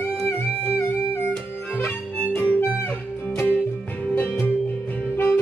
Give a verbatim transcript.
(no speech)